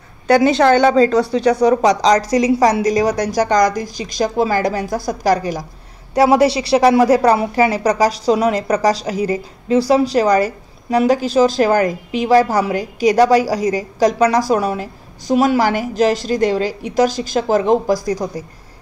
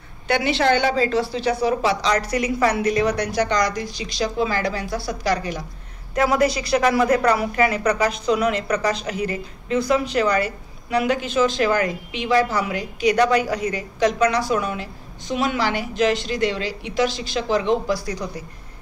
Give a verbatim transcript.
त्यांनी शाळेला भेटवस्तूच्या स्वरूपात आर्ट सिलिंग फॅन दिले व त्यांच्या काळातील शिक्षक व मॅडम यांचा सत्कार केला। त्यामध्ये शिक्षकांमध्ये प्रामुख्याने प्रकाश सोनवणे, प्रकाश अहिरे, दिवसम शेवाळे, नंदकिशोर शेवाळे, पी वाय भामरे, केदाबाई अहिरे, कल्पना सोनवणे, सुमन माने, जयश्री देवरे इतर शिक्षक वर्ग उपस्थित होते।